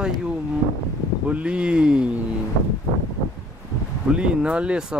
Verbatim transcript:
Ayo beli beli nales